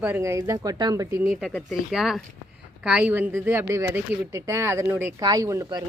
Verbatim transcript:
பாருங்கள், இதுதான் கொட்டாம்பட்டி நீட்ட கத்திரிக்காய். காய் வந்தது, அப்படியே விதைக்கி விட்டுட்டேன். அதனுடைய காய் ஒன்று பாருங்கள்.